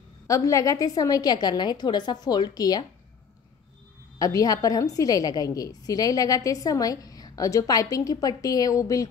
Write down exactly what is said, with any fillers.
अब लगाते समय क्या करना है, थोड़ा सा फोल्ड किया। अब यहाँ पर हम सिलाई लगाएंगे। सिलाई लगाते समय जो पाइपिंग की पट्टी है वो बिल्कुल